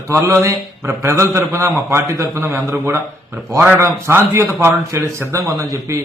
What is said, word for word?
త్వరలోనే మరి ప్రజల తరపున మా పార్టీ తరపున మీ అందరూ కూడా మరి పోరాటం శాంతియుత పోరాటం చేయడానికి సిద్ధంగా ఉందని చెప్పి